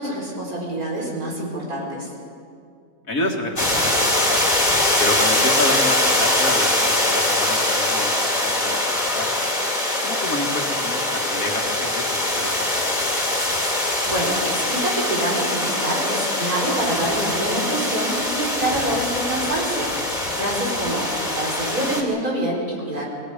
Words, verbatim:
tus responsabilidades más importantes. ¿Me ayudas a ver? Pero como siempre vamos a hacer ¿cómo comunico esas cosas a colegas? Bueno, explica que te llamas a estar designado para dar la información y crear la respuesta en falso. Frases como, para seguir viviendo bien y cuidar